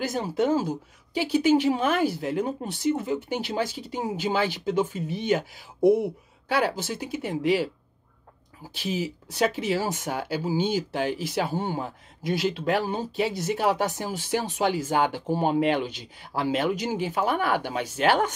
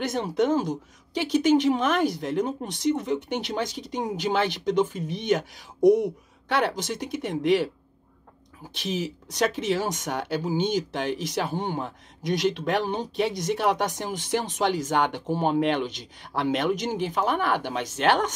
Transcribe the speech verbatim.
apresentando. O que é que tem de mais, velho? Eu não consigo ver o que tem de mais, o que, é que tem de mais de pedofilia. Ou, cara, você tem que entender que se a criança é bonita e se arruma de um jeito belo, não quer dizer que ela está sendo sensualizada, como a Melody. A Melody ninguém fala nada, mas ela